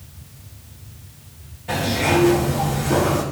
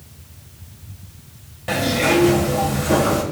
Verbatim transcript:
(no speech)